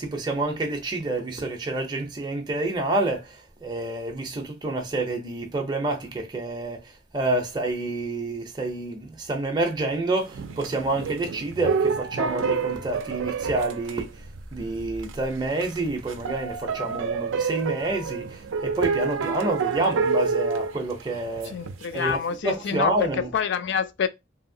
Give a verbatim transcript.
Sì, possiamo anche decidere, visto che c'è l'agenzia interinale, eh, visto tutta una serie di problematiche che eh, stai, stai, stanno emergendo, possiamo anche decidere che facciamo dei contratti iniziali di tre mesi, poi magari ne facciamo uno di sei mesi e poi piano piano vediamo in base a quello che Ci è la impegniamo, sì, sì, no, perché situazione. poi la mia aspettativa